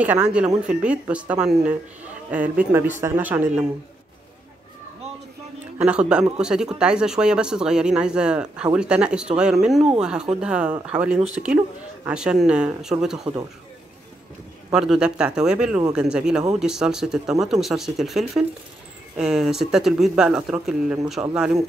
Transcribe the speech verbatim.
كان عندي ليمون في البيت، بس طبعا البيت ما بيستغناش عن الليمون. هناخد بقى من الكوسه دي، كنت عايزه شويه بس صغيرين، عايزه حاولت انقي صغير منه، وهاخدها حوالي نص كيلو عشان شوربه الخضار. برضو ده بتاع توابل وجنزبيل اهو. دي صلصه الطماطم وصلصه الفلفل. آه ستات البيوت بقى الاتراك اللي ما شاء الله عليهم